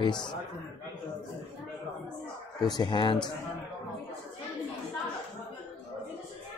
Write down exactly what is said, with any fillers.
Face, use your hands.